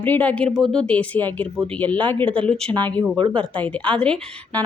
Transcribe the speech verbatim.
Bread ಆಗಿರ್ಬೋದು ದೇಸಿ ಆಗಿರ್ಬೋದು ಎಲ್ಲ ಗಿಡದಲ್ಲೂ ಚೆನ್ನಾಗಿ ಹೂಗಳು ಬರ್ತಾ ಇದೆ. ಆದರೆ ನಾನು